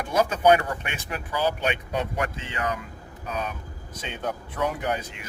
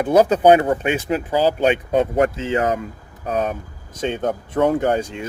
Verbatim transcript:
I'd love to find a replacement prop, like of what the, um, um, say, the drone guys use.